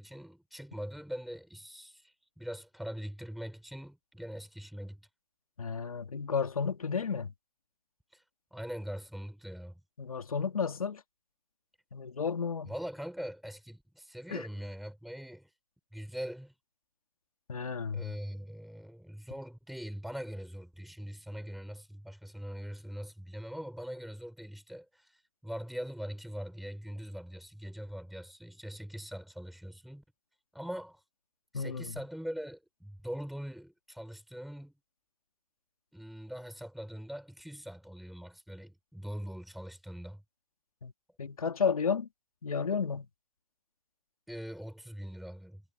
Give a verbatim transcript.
için çıkmadı. Ben de is- biraz para biriktirmek için gene eski işime gittim. Ha, peki garsonluktu değil mi? Aynen garsonluktu ya. Garsonluk nasıl? Yani zor mu? Valla kanka eski seviyorum ya yapmayı. Güzel. Ha, Ee, zor değil. Bana göre zor değil. Şimdi sana göre nasıl, başkasına göre nasıl bilemem ama bana göre zor değil işte. Vardiyalı var, iki vardiya, gündüz vardiyası, gece vardiyası. İşte sekiz saat çalışıyorsun. Ama sekiz hmm, saatin böyle dolu dolu çalıştığın da hesapladığında iki yüz saat oluyor max böyle dolu dolu çalıştığında. peki kaç alıyorsun? İyi alıyor mu? Ee, otuz bin lira alıyorum.